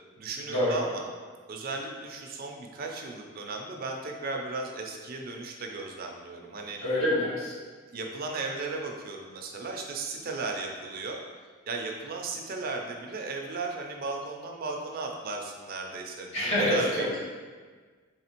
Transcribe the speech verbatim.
Düşünüyorum Doğru. ama özellikle şu son birkaç yıllık dönemde ben tekrar biraz eskiye dönüş de gözlemliyorum. Hani, Öyle mi diyorsun? yapılan evlere bakıyorum mesela, işte, siteler yapılıyor. Ya, yapılan sitelerde bile evler, hani, balkondan balkona atlarsın neredeyse. Ne kadar Evet, çok.